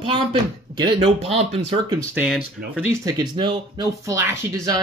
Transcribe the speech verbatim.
pomp and get it. No pomp and circumstance nope. for these tickets. No, no flashy design.